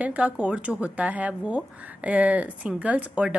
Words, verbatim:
का कोड जो होता है वो सिंगल्स और